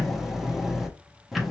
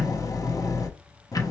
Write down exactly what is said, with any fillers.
(no speech)